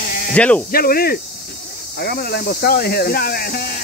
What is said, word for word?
Hielo. Hielo, vení. Hagamos la emboscada, dijeron.